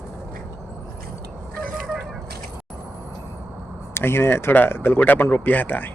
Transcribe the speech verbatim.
અહીં મેં થોડા ગલગોટા પણ રોપ્યા હતા.